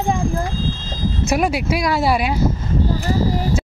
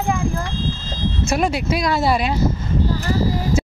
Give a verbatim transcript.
चलो देखते हैं कहाँ जा रहे हैं।